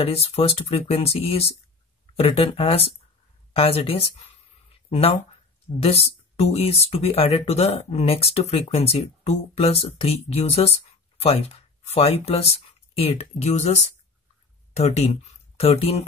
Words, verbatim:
that is first frequency is written as as it is. Now this two is to be added to the next frequency. Two plus three gives us five. Five plus eight gives us thirteen. Thirteen